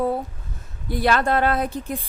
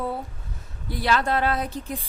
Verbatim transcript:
तो ये याद आ रहा है कि किस